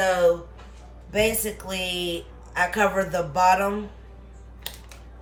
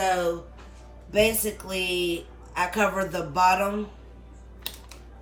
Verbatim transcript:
So basically I covered the bottom